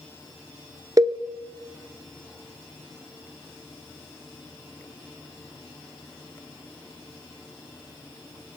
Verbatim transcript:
(no speech)